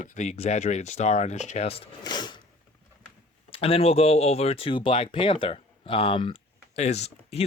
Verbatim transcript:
the exaggerated star on his chest. And then we'll go over to Black Panther. Um, is he's